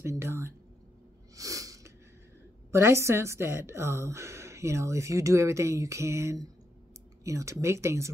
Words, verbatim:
been done. But I sense that, uh, you know, if you do everything you can, you know, to make things